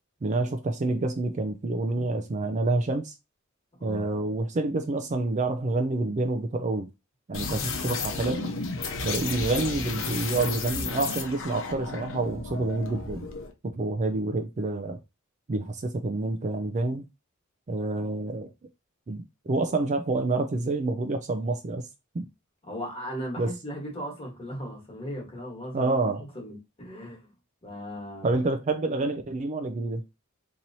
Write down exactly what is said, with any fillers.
من انا شفت حسين الجسمي كان في اغنيه اسمها انا لها شمس. آه وحسين الجسمي اصلا بيعرف يغني بالبيانو والجيتار قوي. يعني كان في كده حفلات بلاقيه بيغني بال- يقعد يغني. اه حسين الجسمي عبقري صراحه وصوته جميل جدا. صوته هادي ورق كده، بيحسسك ان انت يعني فاهم. آه هو اصلا مش عارف هو اماراتي ازاي، المفروض يحسب مصري اصلا. هو انا بحس بس لهجته اصلا كلها مصريه وكلام مصري اه. مصري. ف طب انت بتحب الاغاني القديمه ولا الجديده؟